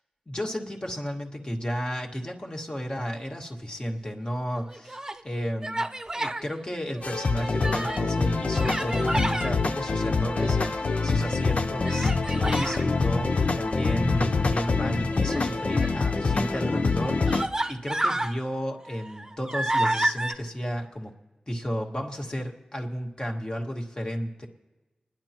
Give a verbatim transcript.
Yo sentí personalmente que ya que ya con eso era era suficiente, Oh no, my god! They're em, eh, everywhere! creo que el personaje de Gwen Stacy hizo They're todo bien, o everywhere! sea, tuvo sus errores, sus They're aciertos y everywhere! sobre todo bien bien mal hizo sufrir a gente alrededor, Oh my y creo que god! vio en todas las decisiones que hacía como dijo: "Vamos a hacer algún cambio, algo diferente".